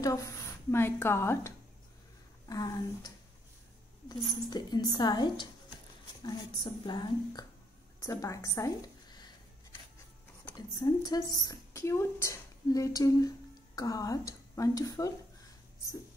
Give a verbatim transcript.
of my card, and this is the inside, and it's a blank, it's a back side. Isn't this cute little card? Wonderful. So